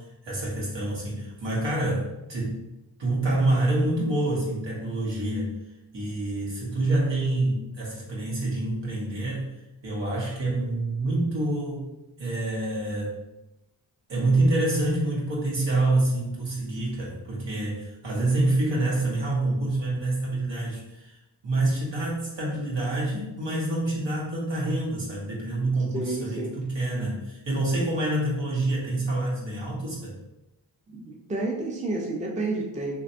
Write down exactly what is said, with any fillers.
essa questão, assim. Mas, cara, te- tu tá numa área muito boa, assim, tecnologia. E se tu já tem essa experiência de empreender, eu acho que é muito, é, é muito interessante, muito potencial, assim, tu seguir, cara. Porque às vezes a gente fica nessa também, ah, o concurso vai me dar estabilidade. Mas te dá estabilidade, mas não te dá tanta renda, sabe? Dependendo do concurso Sim, também que sim. tu quer, né? Eu não sei como é na tecnologia, tem salários bem altos, cara? Tem, tem sim, assim, depende. Tem